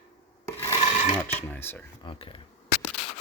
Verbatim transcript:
Much nicer. Okay.